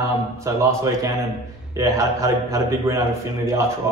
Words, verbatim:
Um, so last weekend, and yeah, had, had, a, had a big win over Finley, the arch rival.